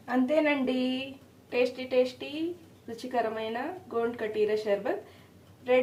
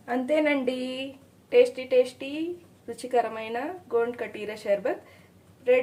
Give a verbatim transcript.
అంతేనండి, tasty tasty రుచికరమైన గోండ్ కటీరా షర్బత్